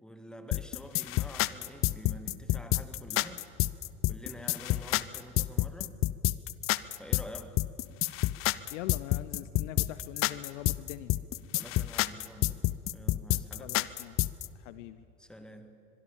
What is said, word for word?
والباقي الشباب يجمعوا عشان ايه بيبقى نتفق على حاجه كلنا كلنا يعني بدل ما نقعد نتكلم كذا مره. فايه رايك؟ يلا انا هنزل استناكوا تحت وننزل نظبط الدنيا. خلاص انا عايز حاجه. حبيبي سلام.